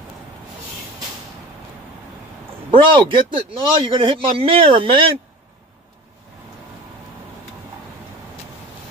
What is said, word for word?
Bro, get the... No, you're going to hit my mirror, man.